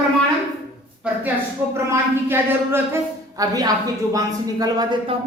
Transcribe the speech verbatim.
प्रमाण, प्रत्यक्ष को प्रमाण की क्या जरूरत है? अभी आपकी जुबान से निकलवा देता हूं।